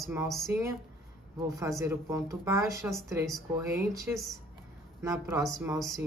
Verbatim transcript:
Próxima alcinha, vou fazer o ponto baixo, as três correntes. Na próxima alcinha,